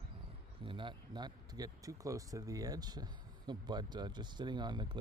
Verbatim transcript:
not not to get too close to the edge, but uh, just sitting on the cliff.